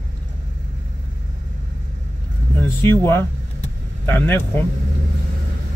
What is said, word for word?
nsiwa ta ne khom